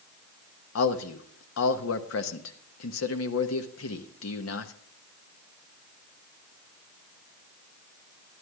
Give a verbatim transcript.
All of you, all who are present, consider me worthy of pity, do you not?